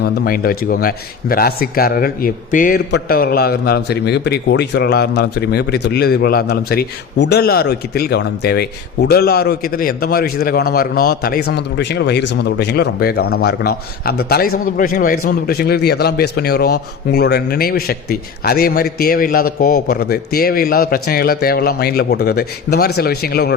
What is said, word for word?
வந்து மைண்டில் வச்சுக்கோங்க. இந்த ராசிக்காரர்கள் எப்பேற்பட்டவர்களாக இருந்தாலும் சரி, மிகப்பெரிய கோடீஸ்வரர்களாக இருந்தாலும் சரி, மிகப்பெரிய தொழிலதிபர்களாக இருந்தாலும் சரி, உடல் ஆரோக்கியத்தில் கவனம் தேவை. உடல் ஆரோக்கியத்தில் எந்த மாதிரி விஷயத்தில் கவனமாக இருக்கணும்? தலை சம்மந்தப்பட்ட விஷயங்கள், வயிறு சம்மந்தப்பட்ட விஷயங்கள் ரொம்பவே கவனமாக இருக்கணும். அந்த தலை சம்மந்தப்பட்ட விஷயங்கள், வயிறு சம்மந்தப்பட்ட விஷயங்கள் எதெல்லாம் பேஸ் பண்ணி வரும்? உங்களோட நினைவு சக்தி, அதே மாதிரி தேவையில்லாத கோவப்படுறது, தேவையில்லாத பிரச்சனைகளை தேவையில்லாம மைண்டில் போட்டுக்கிறது, இந்த மாதிரி சில விஷயங்களை